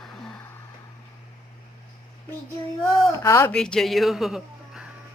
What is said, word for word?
Video you. Ah, video you.